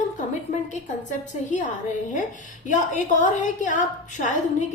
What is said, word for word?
हम कमिटमेंट के कंसेप्ट से ही आ रहे हैं। या एक और है कि आप शायद उन्हें